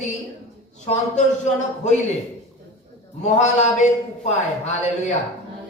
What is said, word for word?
সন্তোষজনক হইলে মহালাভের উপায়। হালেলুয়া।